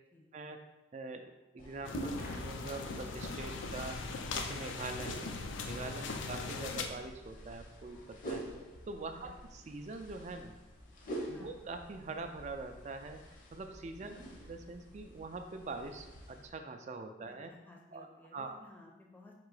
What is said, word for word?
मैं एग्जाम्पल दूँगा मतलब डिस्ट्रिक्ट का, जैसे मेघालय है। मेघालय में काफ़ी ज़्यादा बारिश होता है, आपको भी पता है। तो वहाँ का सीज़न जो है ना, वो काफ़ी हरा-भरा रहता है। मतलब सीज़न इन द सेंस कि वहाँ पे बारिश अच्छा खासा होता है। बहुत खासी और होती है हाँ। वैसे हाँ, आपने बहुत